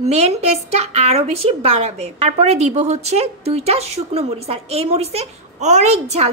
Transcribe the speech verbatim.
Main টেস্টটা আরো বেশি বাড়াবে। তারপরে দিব হচ্ছে দুইটা শুকনো মরিচ, আর এই মরিচে অনেক ঝাল।